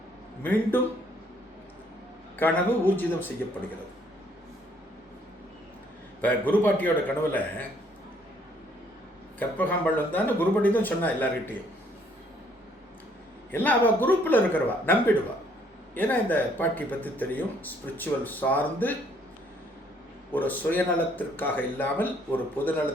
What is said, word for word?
மீண்டும் கனவு ஊர்ஜிதம் செய்யப்படுகிறது. இப்போ குருபாட்டியோட கனவுல கற்பகாம்பல் வந்தான்னு குருபாட்டி தான் சொன்னா எல்லார்கிட்டையும். எல்லாம் அவள் குரூப்பில் இருக்கிறவா நம்பிடுவா. ஏன்னா இந்த பாட்டி பற்றி தெரியும். ஸ்பிரிச்சுவல் சார்ந்து ஒரு சுயநலத்திற்காக இல்லாமல் ஒரு பொதுநல